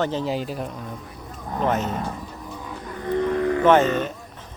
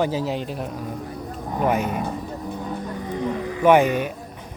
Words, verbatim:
ใหญ่ๆด้วยครับร้อยร้อย